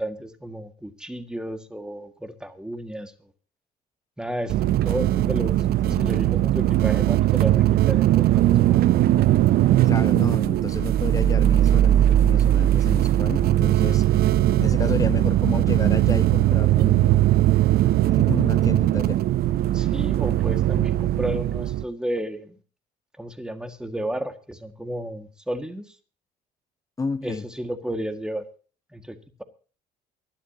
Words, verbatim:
antes como cuchillos o corta uñas o nada de eso. Todo se lo, se le vino con tu equipaje más te lo van a quitar en dos minutos. Claro, no, entonces no podría hallar mi zona, mi zona que se dispara. Entonces, en ese caso sería mejor como llegar allá y comprar un- una tiendita allá. Sí, o puedes también comprar uno de estos de, ¿cómo se llama? Estos de barra, que son como sólidos. Ok, Eso sí lo podrías llevar en tu equipaje.